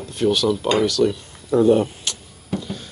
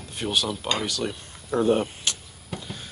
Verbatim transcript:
the fuel sump, obviously, or the